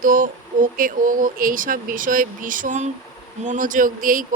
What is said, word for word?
তো ওকে ও এই সব বিষয়ে ভীষণ মনোযোগ দিয়েই